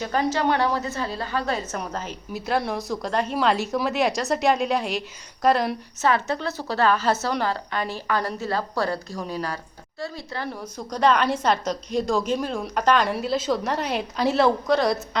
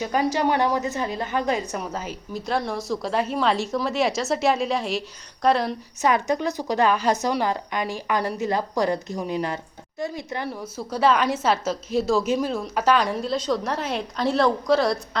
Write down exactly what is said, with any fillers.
प्रेक्षकांच्या मनामध्ये झालेला हा गैरसमज आहे। मित्रांनो, सुखदा ही मालिकेमध्ये याच्यासाठी आलेली आहे कारण सार्थकला सुखदा हसवणार आणि आनंदीला परत घेऊन येणार। तर मित्रांनो, सुखदा आणि सार्थक हे दोघे मिळून आता आनंदीला शोधणार आहेत आणि लवकरच